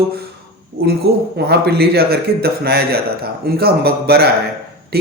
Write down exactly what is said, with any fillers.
उनको वहाँ पे ले जा करके दफनाया जाता था। उनका मकबरा है।